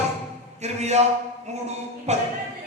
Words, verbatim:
ఇర్మియా మూడు పది.